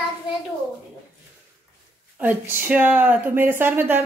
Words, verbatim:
में दो। अच्छा, तो मेरे सर में दर्द